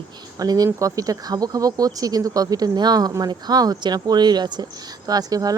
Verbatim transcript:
অনেকদিন কফিটা খাবো খাবো করছি, কিন্তু কফিটা নেওয়া মানে খাওয়া হচ্ছে না, পড়েই আছে। তো আজকে ভালো